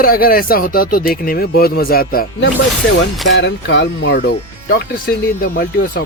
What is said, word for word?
अगर ऐसा होता तो देखने में बहुत मजा आता। Number seven, baron Karl Mordo. Doctor strange in the multiverse of